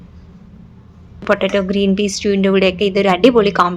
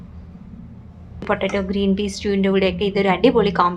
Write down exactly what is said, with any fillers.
potato green peas സ്റ്റൂവിൻ്റെ കൂടെയൊക്കെ ഇതൊരു അടിപൊളി കോമ്പിനേഷൻ